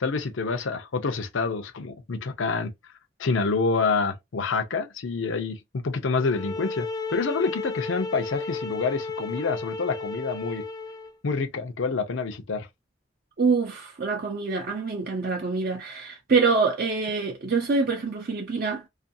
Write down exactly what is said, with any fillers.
Tal vez si te vas a otros estados como Michoacán, Sinaloa, Oaxaca, sí hay un poquito más de delincuencia. Pero eso no le quita que sean paisajes y lugares y comida, sobre todo la comida muy, muy rica, que vale la pena visitar. Uf, la comida, a mí me encanta la comida. Pero eh, yo soy, por ejemplo, filipina